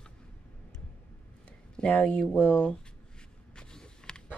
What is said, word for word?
Now you will